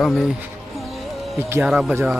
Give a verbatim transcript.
हमें ग्यारह बज रहा